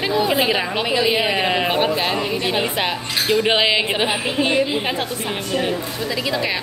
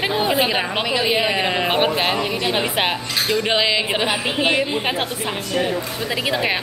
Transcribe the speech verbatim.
Mungkin lagi rame kali ya, lagi rame banget kan, jadi dia nggak bisa. Ya udahlah ya gitu. Matiin kan satu-satu. Terus tadi kita kayak